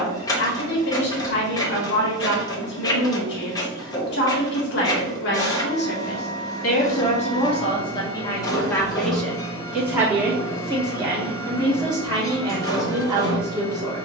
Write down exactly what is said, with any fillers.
After they finish depriving it by water dropping its mineral nutrients, the chocolate gets lighter, rises to the surface. There it absorbs more solids left behind through evaporation, gets heavier, sinks again, and brings those tiny animals with elements to absorb.